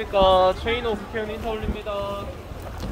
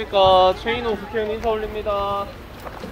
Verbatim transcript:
그러니까 체인 오프 캠 인사 올립니다.